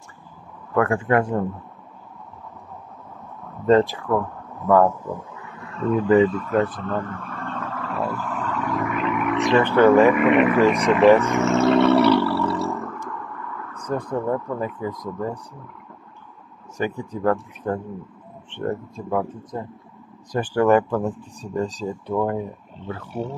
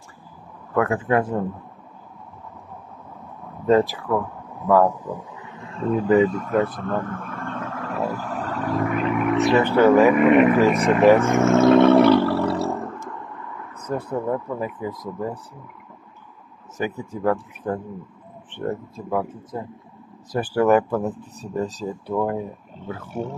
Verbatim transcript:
Плакат dečko Marko i baby kreće mama. Sve što je lepo neka joj se desi. Sve što je lepo neka joj se desi. Sveki ti batić kažem, sveki ti batice. Sve što je lepo neka ti se desi, to je vrhunac.